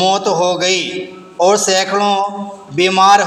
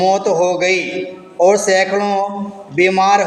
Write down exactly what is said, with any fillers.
मौत हो गई और सैकड़ों बीमार